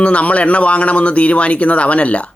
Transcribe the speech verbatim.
നമ്മൾ എണ്ണ വാങ്ങണമെന്ന് തീരുമാനിക്കുന്നത് അവനല്ല.